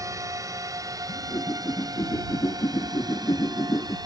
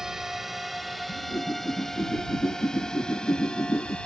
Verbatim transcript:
(no speech)